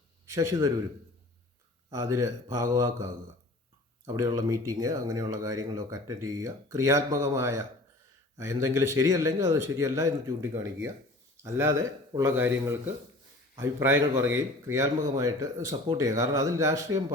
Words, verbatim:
ശശി തരൂരും അതിൽ ഭാഗവാക്കാകുക, അവിടെയുള്ള മീറ്റിംഗ് അങ്ങനെയുള്ള കാര്യങ്ങളൊക്കെ അറ്റൻഡ് ചെയ്യുക, ക്രിയാത്മകമായ എന്തെങ്കിലും ശരിയല്ലെങ്കിൽ അത് ശരിയല്ല എന്ന് ചൂണ്ടിക്കാണിക്കുക, അല്ലാതെ ഉള്ള കാര്യങ്ങൾക്ക് അഭിപ്രായങ്ങൾ പറയുകയും ക്രിയാത്മകമായിട്ട് സപ്പോർട്ട് ചെയ്യുക. കാരണം അതിൽ രാഷ്ട്രീയം